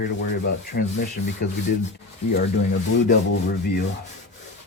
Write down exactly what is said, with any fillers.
to worry about transmission because we did we are doing a Blue Devil review.